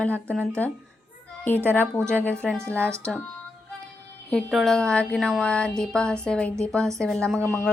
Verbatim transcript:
ಹಾಕ್ತಾನಂತ ಈ ಥರ ಪೂಜೆ ಆಗೈತೆ ಫ್ರೆಂಡ್ಸ್. ಲಾಸ್ಟ್ ಹಿಟ್ಟೊಳಗೆ ಹಾಕಿ ನಾವು ದೀಪ ಹಚ್ಚೇವೆ. ಈಗ ದೀಪ ಹಚ್ಚೇವೆಲ್ಲ ನಮಗೆ ಮಂಗಳ